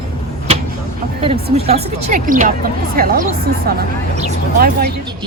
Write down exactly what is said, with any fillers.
Aferin Simoş, nasıl bir çekim yaptın kız, helal olsun sana. Bay bay dedim.